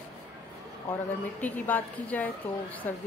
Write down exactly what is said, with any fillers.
और अगर मिट्टी की बात की जाए तो सर्दी